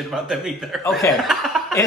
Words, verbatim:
about them either. Okay.